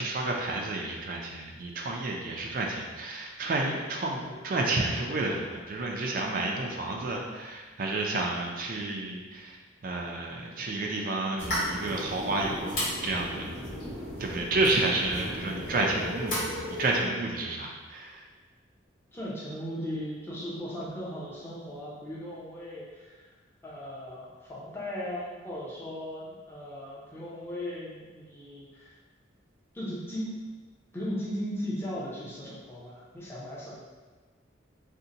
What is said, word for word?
刷个牌子也是赚钱，你创业也是赚钱。创业创赚钱是为了什么？比如说你是想买一栋房子，还是想去呃去一个地方有一个豪华游这样的，对不对？这才是比如说你赚钱的目的。你赚钱的目的是啥？赚钱的目的就是过上更好的生活啊，不用为呃房贷啊，或者说呃不用为你就是斤不用斤斤计较的去生活了。你想买什么？